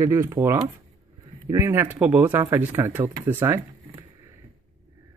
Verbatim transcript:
What I do is pull it off. You don't even have to pull both off. I just kind of tilt it to the side.